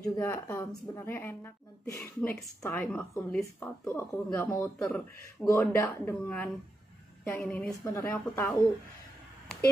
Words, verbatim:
Juga um, sebenarnya enak. Nanti next time aku beli sepatu, aku nggak mau tergoda dengan yang ini ini. Sebenarnya aku tahu